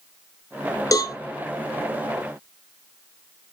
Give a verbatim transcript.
(no speech)